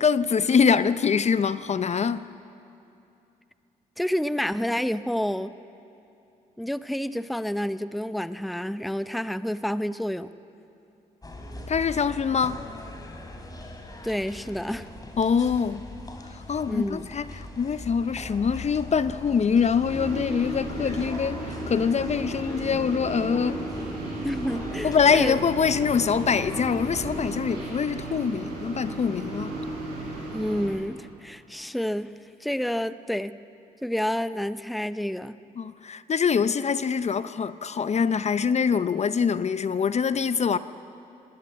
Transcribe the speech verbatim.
更仔细一点的提示吗？好难啊！就是你买回来以后，你就可以一直放在那里，就不用管它，然后它还会发挥作用。它是香薰吗？对，是的。哦，哦，我们刚才我在想，我说什么是又半透明，然后又那个又在客厅跟可能在卫生间，我说呃，我本来以为会不会是那种小摆件，我说小摆件也不会是透明，能半透明啊。嗯，是这个对，就比较难猜这个。哦，那这个游戏它其实主要考考验的还是那种逻辑能力，是吗？我真的第一次玩。